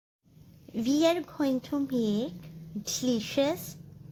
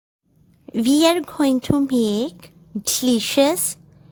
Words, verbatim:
We are going to make delicious